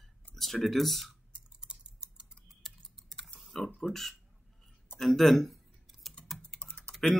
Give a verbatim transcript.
instead it is output, and then pin